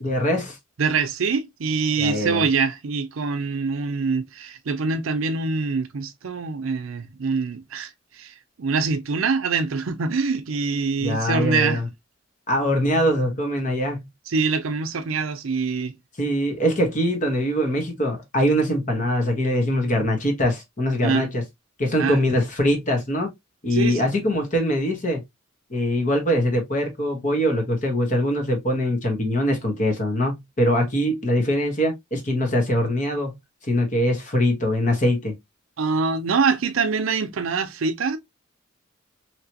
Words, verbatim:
De res. de res, sí, Ya, y ya, ya. cebolla, y con un, le ponen también un, ¿cómo se llama? Eh, un, una aceituna adentro, y se Ya, ya, hornea. ya. Ah, horneados lo comen allá. Sí, lo comemos horneados y... Sí, es que aquí donde vivo en México hay unas empanadas, aquí le decimos garnachitas, unas Ah, garnachas, que son ah, comidas fritas, ¿no? sí, Y sí. así como usted me dice, eh, igual puede ser de puerco, pollo, lo que usted guste, algunos le ponen champiñones con queso, ¿no? Pero aquí la diferencia es que no se hace horneado, sino que es frito en aceite. Ah, no, aquí también hay empanada frita.